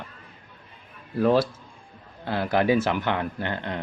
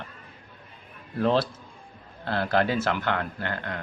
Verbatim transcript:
โรสการ์เด้นสามพรานนะฮะ